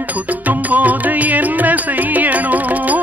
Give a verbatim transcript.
குத்தும் போது என்ன செய்யணும்?